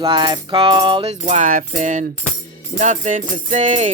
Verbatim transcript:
Life call his wife and nothing to say.